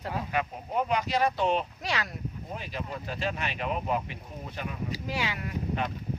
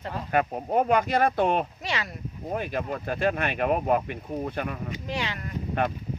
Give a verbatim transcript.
ครับผมโอ้บอกเทียละโตแม่นโอ้ยกับบทจะเทือนให้กับว่าบอกเป็นครูซะเนาะแม่นครับ